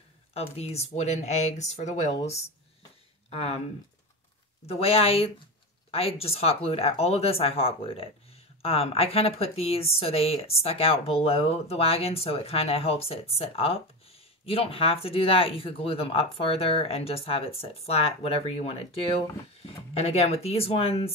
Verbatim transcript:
of these wooden eggs for the wheels. Um, the way I, I just hot glued all of this, I hot glued it. Um, I kind of put these so they stuck out below the wagon, so it kind of helps it sit up. You don't have to do that. You could glue them up further and just have it sit flat, whatever you want to do. And again, with these ones,